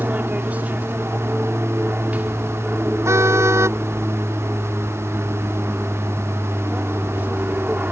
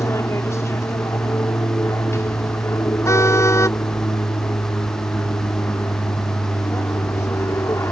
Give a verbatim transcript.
(no speech)